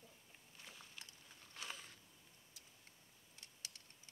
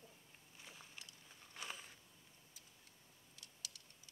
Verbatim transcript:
(no speech)